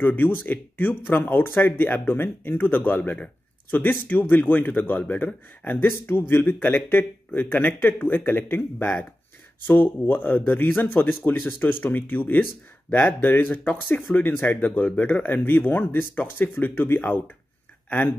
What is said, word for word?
produce a tube from outside the abdomen into the gallbladder. So this tube will go into the gallbladder, and this tube will be collected, uh, connected to a collecting bag. So uh, the reason for this cholecystostomy tube is that there is a toxic fluid inside the gallbladder, and we want this toxic fluid to be out. And